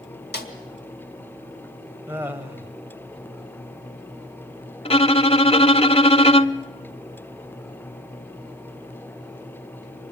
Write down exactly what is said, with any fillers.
Ah.